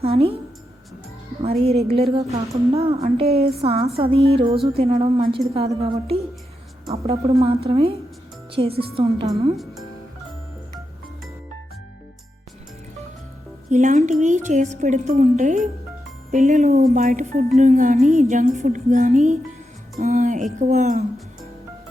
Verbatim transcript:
కానీ మరి రెగ్యులర్గా కాకుండా, అంటే సాస్ అది రోజు తినడం మంచిది కాదు కాబట్టి అప్పుడప్పుడు మాత్రమే చేసిస్తూ ఉంటాను. ఇలాంటివి చేసి పెడుతూ ఉంటే పిల్లలు బయట ఫుడ్ కానీ జంక్ ఫుడ్ కానీ ఎక్కువ